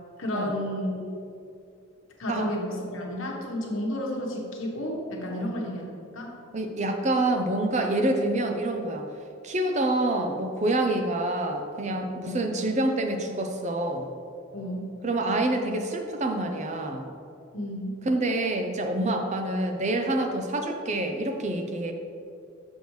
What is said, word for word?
그런 가족의 모습이 아니라 좀 정도를 서로 지키고 약간 이런 걸 얘기하는 건가? 이 약간 뭔가 예를 들면 이런 거야. 키우던 뭐 고양이가 그냥 무슨 질병 때문에 죽었어. 어, 그러면 아이는 되게 슬프단 말이야. 음, 근데 이제 엄마 아빠는 내일 하나 더 사줄게. 이렇게 얘기해.